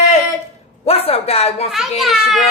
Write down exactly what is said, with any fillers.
What's up, guys? Once again, it's your girl.